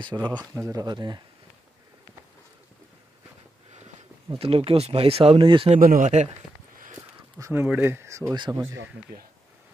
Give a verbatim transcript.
सुराख नज़र आ रहे हैं, मतलब कि उस भाई साहब ने जिसने बनवाया उसने बड़े सोच समझ आपने किया।